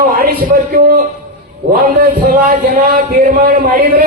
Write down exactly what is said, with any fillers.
ಆರಿಸಿ ಬರ್ತೀವಿ. ಒಂದು ಸಲ ಜನ ತೀರ್ಮಾನ ಮಾಡಿದ್ರೆ